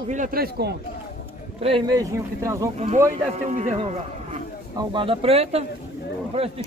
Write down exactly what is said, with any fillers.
Ovelha três contos. Três meizinhos que transou com boi e deve ter um bezerrão lá. A roubada preta. O preço de